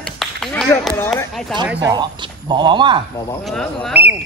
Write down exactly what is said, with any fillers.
Trước của nó đấy. hai sáu. Bỏ bóng à? Bỏ bóng. Bỏ bóng.